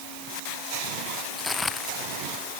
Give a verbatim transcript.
(no speech)